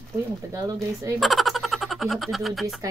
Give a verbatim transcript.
Uy, ang Tagalog guys. Ay, you have to do this kind